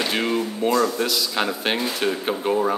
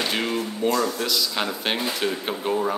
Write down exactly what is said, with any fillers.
do more of this kind of thing to go around